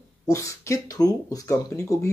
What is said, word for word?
उसके थ्रू उस कंपनी को भी